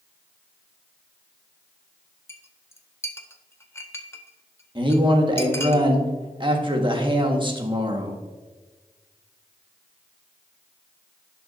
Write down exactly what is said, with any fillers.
And he wanted a run after the Hounds tomorrow.